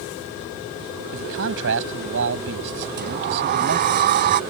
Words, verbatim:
with contrast to the wild beasts. You can see the